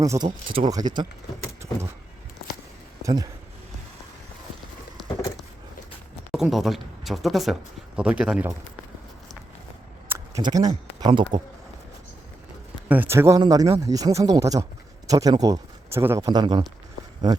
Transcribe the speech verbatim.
면서도 저쪽으로 가겠죠? 조금 더 됐네. 조금 더 넓, 저 좁혔어요. 더 넓게 다니라고. 괜찮겠네. 바람도 없고. 네, 제거하는 날이면 이 상상도 못하죠. 저렇게 해놓고 제거 작업한다는 거는. 네,